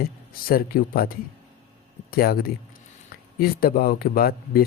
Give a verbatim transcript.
Sir की उपाधि त्याग दी। इस दबाव के बाद